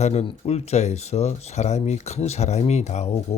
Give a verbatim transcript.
하는 울자에서 사람이 큰 사람이 나오고